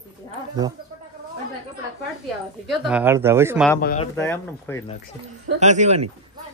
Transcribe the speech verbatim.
જો અડધા કપડા પાડી દેવા છે જો તો અડધા વશમાં આમાં અડધા આમને ખોઈ નાખશે. હા શિવાની